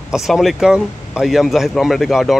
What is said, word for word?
अस्सलाम वालेकुम, I am Zahid from Medica dot